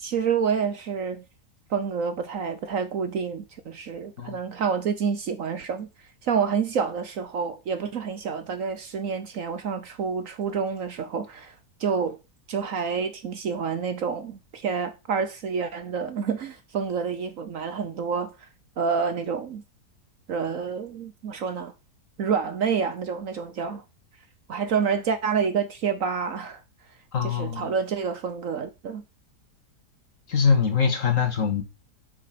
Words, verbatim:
其实我也是风格不太不太固定，就是可能看我最近喜欢什么。像我很小的时候，也不是很小，大概十年前，我上初初中的时候，就就还挺喜欢那种偏二次元的风格的衣服，买了很多呃那种呃怎么说呢，软妹啊那种那种叫，我还专门加了一个贴吧，就是讨哦，论这个风格的。就是你会穿那种。